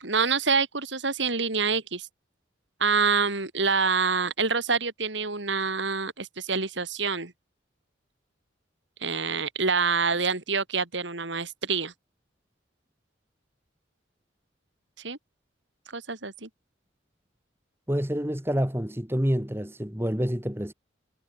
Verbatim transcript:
No, no sé, hay cursos así en línea X. Am, la, el Rosario tiene una especialización. Eh, la de Antioquia tiene una maestría. ¿Sí? Cosas así. Puede ser un escalafoncito mientras vuelves y te presentas.